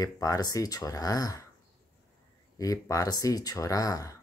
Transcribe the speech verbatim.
ए पारसी छोरा, ए पारसी छोरा